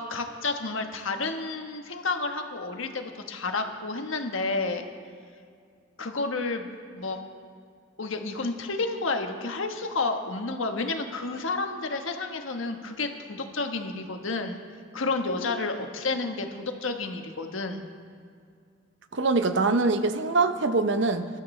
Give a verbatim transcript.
각자 정말 다른 생각을 하고 어릴 때부터 자랐고 했는데 그거를 뭐 어, 야, 이건 틀린 거야 이렇게 할 수가 없는 거야. 왜냐면 그 사람들의 세상에서는 그게 도덕적인 일이거든. 그런 여자를 없애는 게 도덕적인 일이거든. 그러니까 나는 이게 생각해보면은